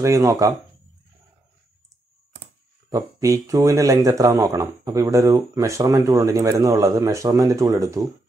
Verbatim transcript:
ചെയ്ത് നോക്കാം. ഇപ്പോൾ പി ക്യൂവിൻ്റെ ലെങ്ത് എത്രയാണെന്ന് നോക്കണം. അപ്പോൾ ഇവിടെ ഒരു മെഷർമെൻറ്റ് ടൂൾ ഉണ്ട്. ഇനി വരുന്നുള്ളത് മെഷർമെൻറ്റ് ടൂൾ എടുത്തു.